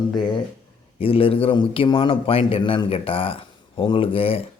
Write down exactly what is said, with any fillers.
வந்து இதில் இருக்கிற முக்கியமான பாயிண்ட் என்னன்னு கேட்டால், உங்களுக்கு